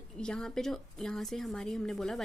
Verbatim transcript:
यहाँ पे जो यहाँ से हमारी हमने बोला